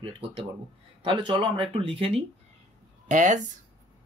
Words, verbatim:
Calculate করতে পারবো। তাহলে চলো আমরা একটু লিখে নিই। অ্যাজ